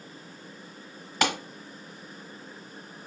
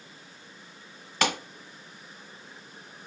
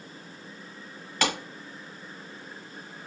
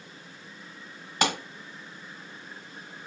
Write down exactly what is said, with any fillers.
(no speech)